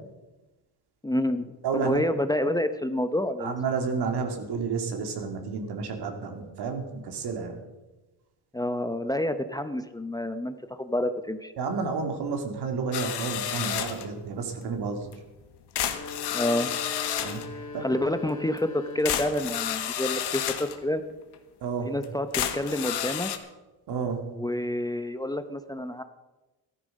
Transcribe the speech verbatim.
امم دوله وهي بدأ بدأت في الموضوع ولا لسه؟ عماله ازن عليها بس بتقول لي لسه لسه لما تيجي انت ماشي مقدم، فاهم، مكسله يعني. اه لا، هي هتتحمس لما لما انت تاخد بالك يا وتمشي. عم انا اول ما اخلص امتحان اللغه هي هتلاقي امتحان العربي ده، هي بس فاكراني بهزر. اه خلي فاهم؟ بالك، ما في خطط كده فعلا، يعني بيقول لك في خطط كده. في اه. ناس تقعد تتكلم قدامك اه. ويقول لك مثلا انا